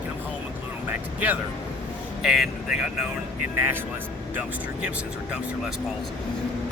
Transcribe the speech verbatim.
them home and gluing them back together. And they got known in Nashville as dumpster Gibsons or dumpster Les Pauls.